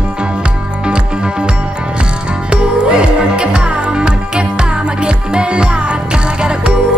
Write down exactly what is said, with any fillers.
(no speech)